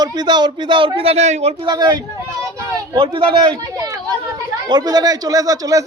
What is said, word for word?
অর্পিতা অর্পিতা অর্পিতা নেই অর্পিতা নেই অর্পিতা নেই অর্পিতা নেই চলে এসো চলে এসো